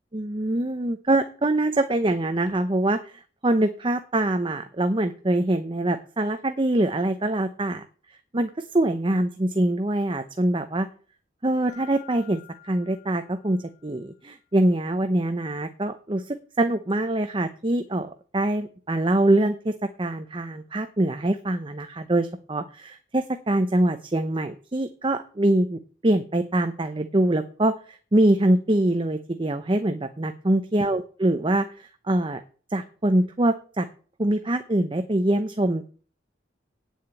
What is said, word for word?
อืมก็ก็น่าจะเป็นอย่างงั้นนะคะเพราะว่าพอนึกภาพตามอะแล้วเหมือนเคยเห็นในแบบสารคดีหรืออะไรก็แล้วแต่มันก็สวยงามจริงๆด้วยอะจนแบบว่าเออถ้าได้ไปเห็นสักครั้งด้วยตาก็คงจะดีอย่างเงี้ยวันเนี้ยนะก็รู้สึกสนุกมากเลยค่ะที่เอ่อได้มาเล่าเรื่องเทศกาลทางภาคเหนือให้ฟังอะนะคะโดยเฉพาะเทศกาลจังหวัดเชียงใหม่ที่ก็มีเปลี่ยนไปตามแต่ฤดูแล้วก็มีทั้งปีเลยทีเดียวให้เหมือนแบบนักท่องเที่ยวหรือว่าเอ่อจากคนทั่วจากภูมิภาคอื่นได้ไปเยี่ยมชม